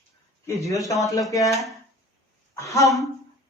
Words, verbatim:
कि जीरोज का मतलब क्या है, हम